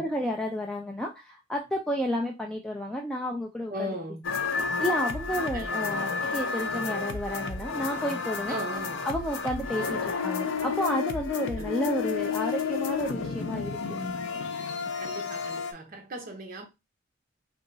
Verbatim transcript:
நண்பர்கள் யாராவது வராங்கன்னா, அத்தை போய் எல்லாமே பண்ணிட்டு வருவாங்க. நான் அவங்க கூட உட்காந்து ம். பேசிட்டு இருப்பேன். இல்ல அவங்க அ அத்தைக்கு தெரிஞ்சவங்க யாராவது வராங்கன்னா, நான் போய் ம், போடுவேன். ம். அவங்க உட்காந்து பேசிட்டு இருப்பாங்க. அப்போ அது வந்து ஒரு நல்ல ஒரு ஆரோக்கியமான ஒரு விஷயமா இருக்கு. கண்டிப்பா, கண்டிப்பா. கரெக்ட்டா சொன்னீங்க.